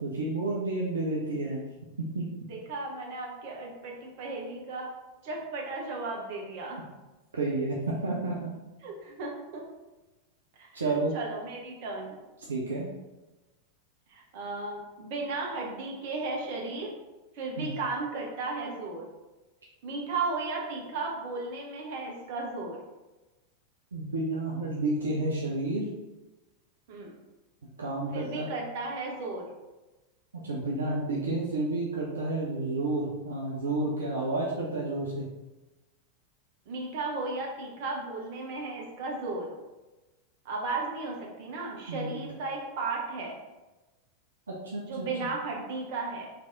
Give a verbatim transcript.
तो ठीक हो अब ये दे देती है। देखा, मैंने आपके अटपटी पहेली का चटपटा जवाब दे दिया। सही है। चलो। चलो मेरी टर्न। ठीक है। अ, बिना हड्डी के है शरीर, फिर भी हम्म, काम करता है जोर। मीठा हो या तीखा, बोलने में है इसका जोर। बिना हड्डी के है शरीर, हम्म। काम फिर भी करता। करता है जोर। अच्छा, बिना हड्डी के फिर भी करता है जोर। हाँ, जोर क्या आवाज करता है जोर से? मीठा हो या तीखा, बोलने में है इसका जोर। आवाज नहीं हो सकती ना, शरीर का एक पार्ट है अच्छा जो अच्छा अच्छा। बिना हड्डी का है।